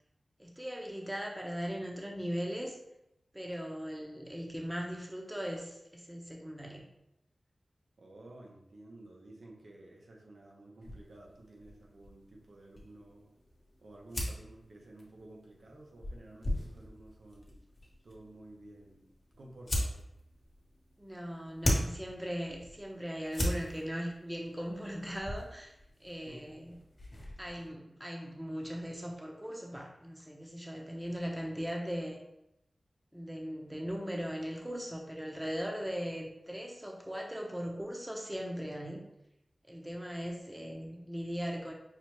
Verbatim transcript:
Estoy habilitada para dar en otros niveles, pero el, el que más disfruto es, es el secundario. Oh, entiendo. Dicen que esa es una edad muy complicada. ¿Tú tienes algún tipo de alumno o algunos alumnos que sean un poco complicados o generalmente los alumnos son todos muy bien comportados? No, no, siempre, siempre hay alguno que no es bien comportado. Eh, hay, hay muchos de esos por curso, bah, no sé, qué sé yo, dependiendo la cantidad de, de, de número en el curso, pero alrededor de tres o cuatro por curso siempre hay. El tema es eh, lidiar con